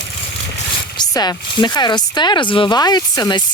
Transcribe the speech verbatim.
Все, нехай росте, розвивається, насіння.